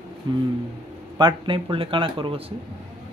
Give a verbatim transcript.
ହୁଁ ପାଠ ନାଇଁ ପଢ଼ଲେ କାଣା କରବ ସେ?